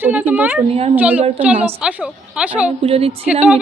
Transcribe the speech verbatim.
কিন্তু শনি আর মঙ্গলবার তো মাস্ট। আমি পুজো দিচ্ছিলাম।